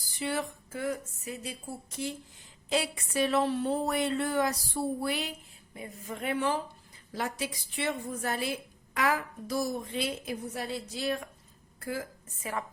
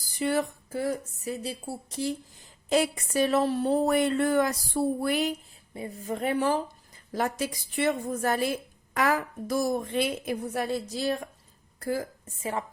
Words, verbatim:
sûr que c'est des cookies excellents, moelleux à souhait, mais vraiment la texture, vous allez adorer et vous allez dire que c'est la